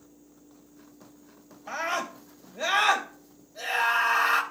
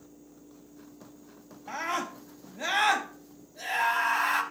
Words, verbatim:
(no speech)